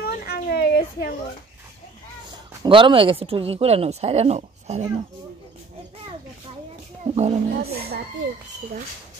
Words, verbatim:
গরম হয়ে গেছে টুরকি করে নো সাইরা নো সাইরা নো গরম হয়ে গেছে